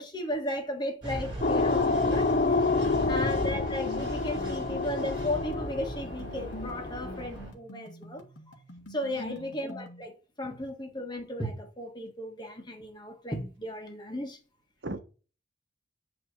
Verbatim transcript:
She was like a bit like, you know, and then like we became three people and then four people because she became brought her friend over as well. So yeah, it became but like from two people went to like a four people gang hanging out like during lunch.